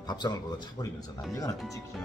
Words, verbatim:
밥상을 걷어 차버리면서 난리가 났겠지.